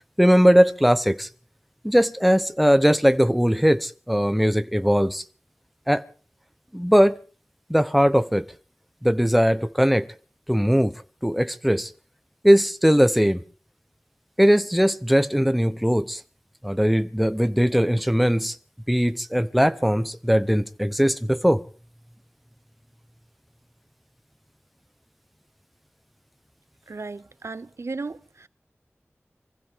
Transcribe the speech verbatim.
Remember that classics, just as uh, just like the old hits, uh, music evolves, A- but the heart of it, the desire to connect, to move, to express, is still the same. It is just dressed in the new clothes, uh, the, the, with digital instruments, beats, and platforms that didn't exist before. Right. And you know,